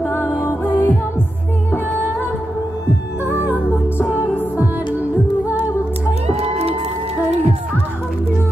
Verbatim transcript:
(no speech)